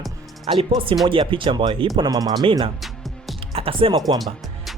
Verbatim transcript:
aliposti moja ya picha ambayo ipo na Mama Amina, akasema kwamba